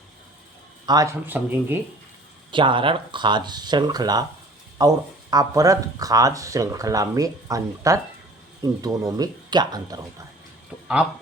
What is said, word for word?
आज हम समझेंगे चारण खाद्य श्रृंखला और अपरद खाद्य श्रृंखला में अंतर, इन दोनों में क्या अंतर होता है। तो आप